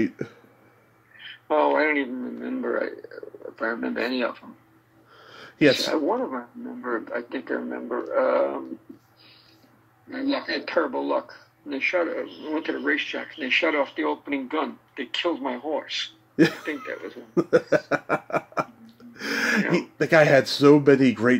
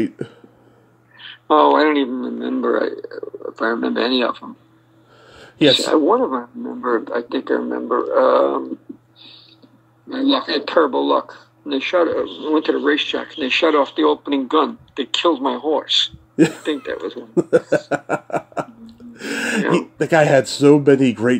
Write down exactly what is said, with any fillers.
Oh, I don't even remember if I remember any of them. Yes. One of them I remember, I think I remember, um, Luck, Turbo Luck. And they shot, I went to the racetrack and they shut off the opening gun. They killed my horse. I think that was one. You know? The guy had so many great